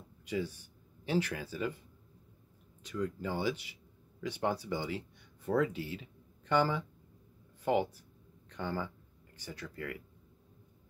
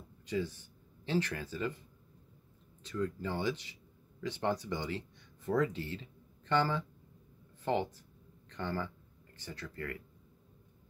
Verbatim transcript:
which is intransitive, to acknowledge responsibility for a deed, comma, fault, comma, et cetera, period.